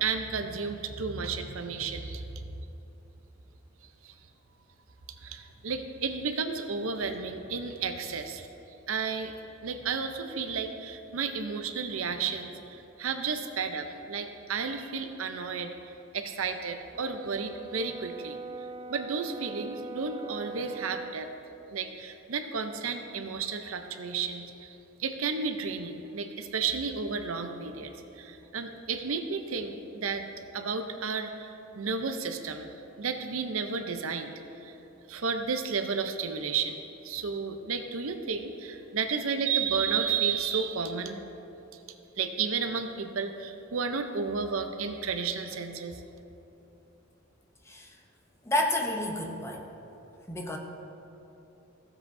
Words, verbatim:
and consumed too much information. Like it becomes overwhelming in excess. I like I also feel like my emotional reactions have just sped up. Like I'll feel annoyed, excited, or worried very quickly. But those feelings don't always have depth. Like that constant emotional fluctuations, it can be draining, like especially over long periods. Um, it made me think that about our nervous system that we never designed for this level of stimulation. So, like, do you think that is why like the burnout feels so common, like even among people who are not overworked in traditional senses? That's a really good point because